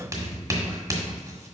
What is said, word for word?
(no speech)